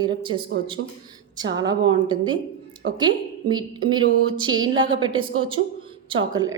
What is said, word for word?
Gear up చేసుకోవచ్చు, చాలా బాగుంటుంది. ఓకే, మీ మీరు చైన్ లాగా పెట్టేసుకోవచ్చు, చాకర్